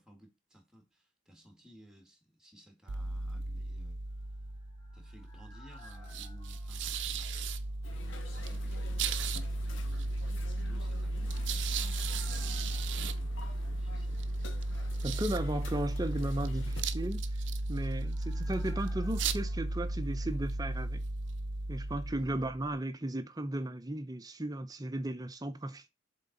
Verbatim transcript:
Enfin, au bout de certains, t'as senti euh, si ça t'a amené, euh, t'a fait grandir euh, ou ça peut m'avoir plongé dans des moments difficiles, mais c'est, ça dépend toujours qu'est-ce que toi tu décides de faire avec. Et je pense que globalement, avec les épreuves de ma vie, j'ai su en tirer des leçons, profiter